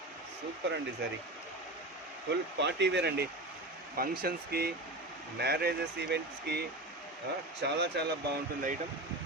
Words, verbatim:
Super అండి sorry, full party wear అండి. ఫంక్షన్స్కి, మ్యారేజెస్, ఈవెంట్స్కి చాలా చాలా బాగుంటుంది ఐటమ్.